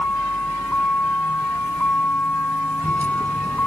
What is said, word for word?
(no speech)